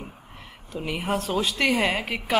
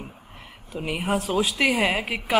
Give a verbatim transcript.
तो नेहा सोचती है कि